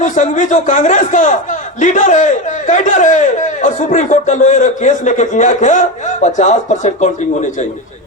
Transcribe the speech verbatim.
संघवी जो कांग्रेस का लीडर है, कैडर है और सुप्रीम कोर्ट का लॉयर केस लेके किया क्या पचास परसेंट काउंटिंग होनी चाहिए।